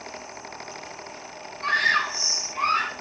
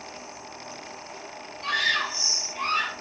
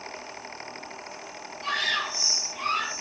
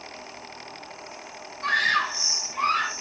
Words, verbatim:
(no speech)